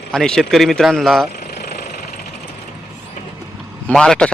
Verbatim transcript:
आणि शेतकरी मित्रांना महाराष्ट्र